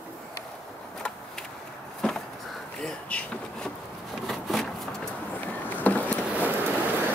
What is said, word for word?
Bitch.